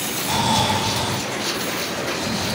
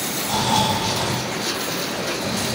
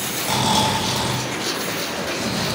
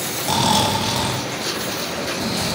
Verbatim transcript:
(no speech)